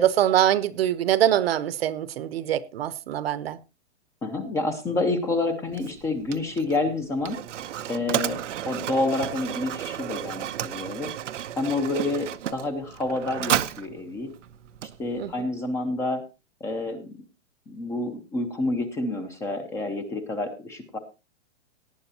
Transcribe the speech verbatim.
Da sana hangi duygu neden önemli senin için diyecektim aslında ben de. Hı hı. Ya, aslında ilk olarak, hani, işte, gün ışığı geldiği zaman, eee, o doğal olarak, hani, güneş ışığıyla gelmekten böyle hem o, böyle, daha bir havadar yapıyor evi. İşte, Hı hı. aynı zamanda, eee, bu uykumu getirmiyor mesela eğer yeteri kadar ışık var